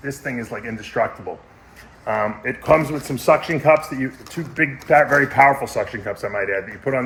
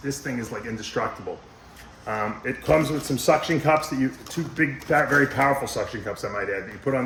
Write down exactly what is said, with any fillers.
This thing is like indestructible. Um, it comes with some suction cups that you, two big, very powerful suction cups, I might add, that you put on